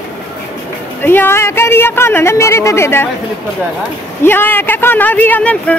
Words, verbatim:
यहाँ है क्या रिया खाना ने मेरे ते दे दे। यहाँ है क्या खाना रिया ने